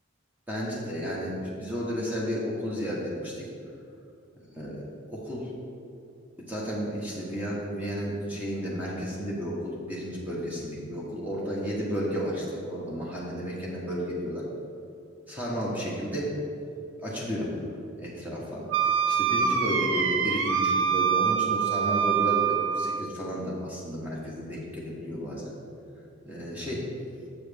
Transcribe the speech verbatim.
Bence de yani bi biz orada mesela bir okul ziyaret etmiştik. Eee, okul zaten işte Viyan Viyana'nın şeyinde merkezinde bir okul. birinci bölgesindeki bir okul. Orada yedi bölge var işte. Orada mahalle demeklerine bölge diyorlar. Sarmal bir şekilde açılıyor etrafa. İşte birinci bölgedeydi. birinci, üçüncü bölge. Onun için o sarmal bölgelerde de kırk sekiz falan da aslında merkeze denk gelebiliyor bazen. Eee, şey